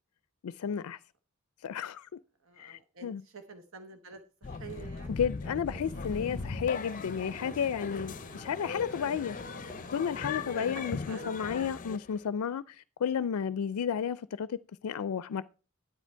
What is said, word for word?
بالسمنة أحسن بصراحة. آه، أنتِ شايفة إن السمنة البلدي صحية يعني؟ جد أنا باحس إن هي صحية جدًا، يعني حاجة يعني مش عارفة حاجة طبيعية، طول ما الحاجة طبيعية ومش مصنعية مش مصنعة كل أمّا بيزيد عليها فترات التصنيع أو ح مر